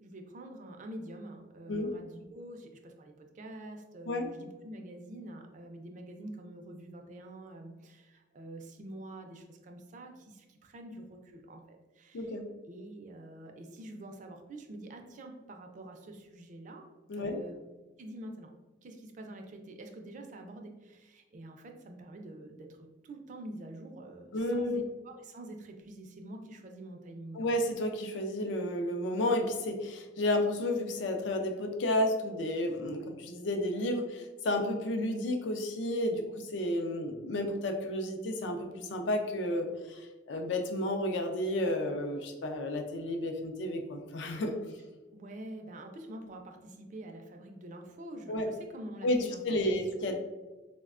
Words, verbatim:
Je vais prendre un un médium, heu, Mmh. radio, j'ai je passe par les podcasts, heu, je lis Ouais. beaucoup de magazines, heu, mais des magazines comme Revue vingt et un, heu heu, six mois, des choses comme ça qui s qui prennent du recul, en fait. OK. Et heu et si je veux en savoir plus, je me dis: «Ah tiens, par rapport à ce sujet-là, Ouais. heu, qu'est dit maintenant? Qu'est-ce qui se passe dans l'actualité? Est-ce que déjà ça a abordé?» et en fait, ça me permet de d'être tout le temps mise à jour, heu, sans effort Mmh. et sans être épuisée. C'est moi qui choisis mon timing, en Ouais, fait. c'est toi qui choisis le le moment et puis c'est j'ai l'impression vu que c'est à travers des podcasts ou des, mmh, comme tu disais, des livres, c'est un peu plus ludique aussi et du coup, c'est, mmh, même pour ta curiosité, c'est un peu plus sympa que, heu, bêtement regarder, heu, je sais pas, la télé, BFM TV, quoi. Enfin Ouais, ben, en plus, moi, pour avoir participé à la fabrique de l'info, je je Ouais. sais comment on l'a Oui, fait tu sais les ce qu'il y a l'information.